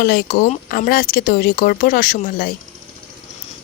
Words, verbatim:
আসসালামু আলাইকুম। আমরা আজকে তৈরি করব রসমালাই।